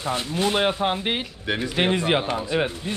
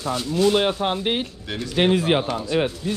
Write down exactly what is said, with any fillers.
Muğla yatağın değil, Denizli, Denizli yatağın. Evet, biz